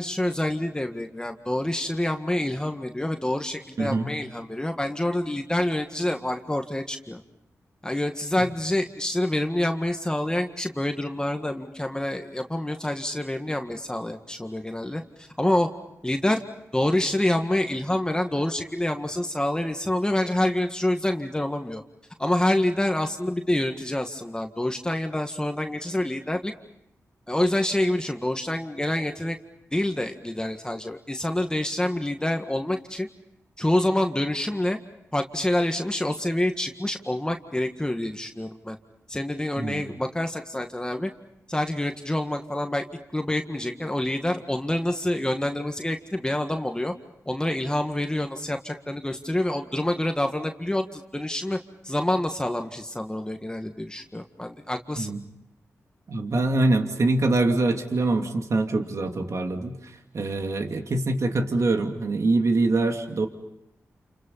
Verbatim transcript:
şu özelliği devreye giriyor. Yani doğru işleri yapmaya ilham veriyor ve doğru şekilde Hı hı. yapmaya ilham veriyor. Bence orada lider yönetici de farkı ortaya çıkıyor. Yani yönetici sadece işleri verimli yapmayı sağlayan kişi böyle durumlarda mükemmel yapamıyor. Sadece işleri verimli yapmayı sağlayan kişi oluyor genelde. Ama o lider doğru işleri yapmaya ilham veren, doğru şekilde yapmasını sağlayan insan oluyor. Bence her yönetici o yüzden lider olamıyor. Ama her lider aslında bir de yönetici aslında. Doğuştan ya da sonradan geçirse bir liderlik. O yüzden şey gibi düşün. Doğuştan gelen yetenek değil de liderlik sadece. İnsanları değiştiren bir lider olmak için çoğu zaman dönüşümle farklı şeyler yaşamış ve o seviyeye çıkmış olmak gerekiyor diye düşünüyorum ben. Senin dediğin örneğe bakarsak zaten abi, sadece yönetici olmak falan belki ilk gruba yetmeyecekken o lider onları nasıl yönlendirmesi gerektiğini bilen adam oluyor. Onlara ilhamı veriyor, nasıl yapacaklarını gösteriyor ve o duruma göre davranabiliyor. O dönüşümü zamanla sağlanmış insanlar oluyor genelde diye düşünüyorum. Ben de haklısın. Ben aynen senin kadar güzel açıklayamamıştım. Sen çok güzel toparladın. Ee, kesinlikle katılıyorum. Hani iyi bir lider